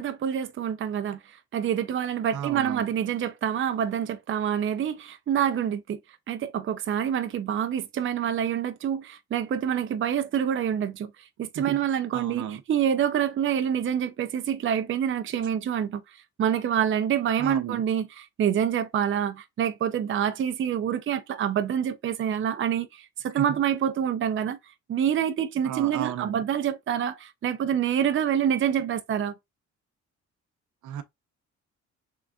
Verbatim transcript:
తప్పులు చేస్తూ ఉంటాం గదా! అది ఎదుటి వాళ్ళని బట్టి మనం అవునవును. అది నిజం చెప్తామా? అబద్ధం చెప్తామా? అనేది దాగుండిద్ది. అయితే ఒక్కొక్కసారి మనకి బాగా ఇష్టమైన వాళ్ళయ్యుండొచ్చు. లేకపోతే మనకి భయస్థులు గూడా అయ్యుండొచ్చు. ఇష్టమైన వాళ్ళనుకోండి అవునవును. ఏదో ఒక రకంగా ఎళ్లి నిజం జెప్పేసేసి ఇట్లా అయిపోయింది నన్ను క్షమించు అంటాం. మనకి వాళ్ళంటే అవును. భయమనుకోండి నిజం చెప్పాలా? లేకపోతే దాచేసి ఊరికే అట్లా అబద్ధం చెప్పేసేయాలా? అని సతమతమైపోతూ ఉంటాం గదా! మీరైతే చిన్న ఆ! చిన్నగా అవునండి. అబద్ధాలు చెప్తారా? లేకపోతే నేరుగా వెళ్లి నిజం చెప్పేస్తారా? అహా!